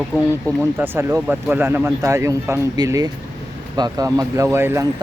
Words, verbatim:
Kung pumunta sa loob at wala naman tayong pangbili, baka maglaway lang tayo.